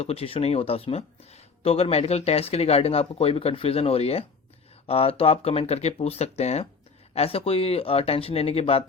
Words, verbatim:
तो कुछ इशू नहीं होता उसमें। तो अगर मेडिकल टेस्ट के रिगार्डिंग आपको कोई भी कन्फ्यूजन हो रही है तो आप कमेंट करके पूछ सकते हैं। ऐसा कोई टेंशन लेने की बात